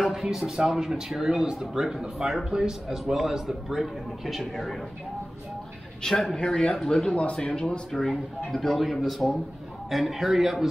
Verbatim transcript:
The final piece of salvage material is the brick in the fireplace, as well as the brick in the kitchen area. Chet and Harriet lived in Los Angeles during the building of this home, and Harriet was